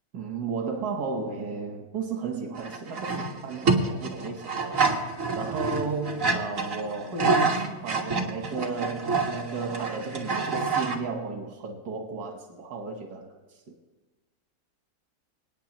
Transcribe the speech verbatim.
嗯，我的话哦，我也不是很喜欢吃那个米饭那种食物的类型。然后呃，我会很喜欢那个那个它的这个里面这个馅料哦，有很多瓜子的话，我会觉得很难吃。